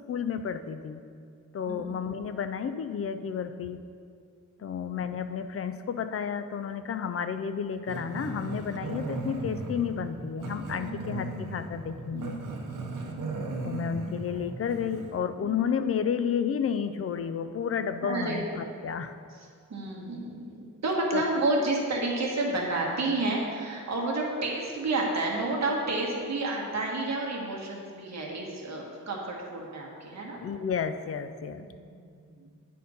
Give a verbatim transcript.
School में पढ़ती थी, तो मम्मी ने बनाई थी घिया की बर्फ़ी। तो मैंने अपने फ्रेंड्स को बताया, तो उन्होंने कहा हमारे लिए भी लेकर आना, हमने बनाई है तो इतनी टेस्टी नहीं बनती है, हम आंटी के हाथ की खाकर देखेंगे। तो मैं उनके लिए लेकर गई और उन्होंने मेरे लिए ही नहीं छोड़ी, वो पूरा डब्बा अरे उन्होंने खा वाह! लिया। हुँ। तो मतलब तो वो जिस तरीके से बनाती हैं और वो जो टेस्ट भी आता है, नो डाउट टेस्ट भी आता ही है और इमोशंस भी है इस अ, कम्फर्ट फूड में आपके, है ना? Yes, yes, yes.